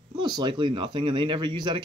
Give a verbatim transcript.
Most likely nothing, and they never use that